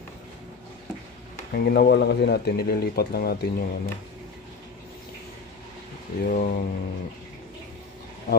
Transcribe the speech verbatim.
Ang ginawa lang kasi natin, nililipat lang natin yung ano, yung